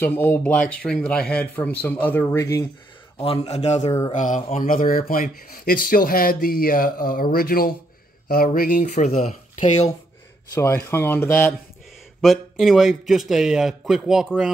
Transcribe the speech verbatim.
some old black string that I had from some other rigging on another uh, on another airplane. It still had the uh, uh, original uh, rigging for the tail, so I hung on to that. But anyway, just a uh, quick walk around.